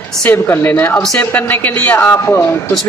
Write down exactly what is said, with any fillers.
Save कर लेना है। अब सेव करने के लिए आप कुछ